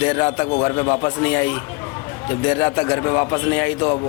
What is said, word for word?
देर रात तक वो घर पे वापस नहीं आई। जब देर रात तक घर पे वापस नहीं आई तो